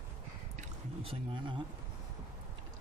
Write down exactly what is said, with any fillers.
ใช้งานนะฮะ